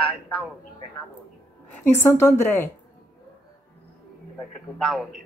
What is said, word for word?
Ah, ele tá onde? Internado onde? Em Santo André. Vai ser tudo da onde?